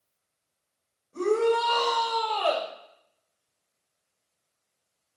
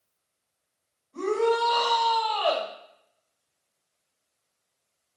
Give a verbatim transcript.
(no speech)